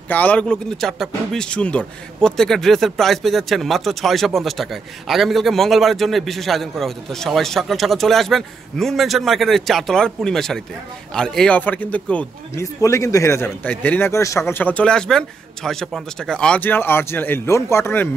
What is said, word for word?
কালারগুলো কিন্তু চারটা খুবই সুন্দর। প্রত্যেকটা ড্রেসের প্রাইস পেয়ে যাচ্ছেন মাত্র ছয়শো পঞ্চাশ টাকায়। আগামীকালকে মঙ্গলবারের জন্য বিশেষ আয়োজন করা হয়েছে, তো সবাই সকাল সকাল চলে আসবেন নূর মেনশন মার্কেটের চারতলার পূর্ণিমা শাড়িতে। আর এই অফার কিন্তু কেউ মিস করলে কিন্তু হেরে যাবেন, তাই দেরি না করে সকাল সকাল চলে আসবেন। ছয়শো পঞ্চাশ টাকা অরিজিনাল অরিজিনাল এই লোন কটনের